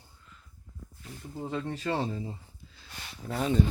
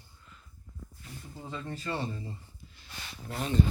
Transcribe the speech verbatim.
To było zagniecione, no. Rany, no.